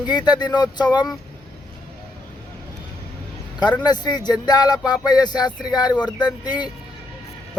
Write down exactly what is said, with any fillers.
సంగీత దినోత్సవం కరుణశ్రీ జంధ్యాల పాపయ్య శాస్త్రి గారి వర్ధంతి